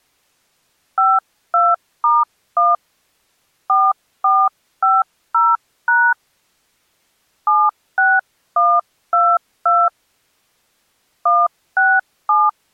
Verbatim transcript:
(no speech)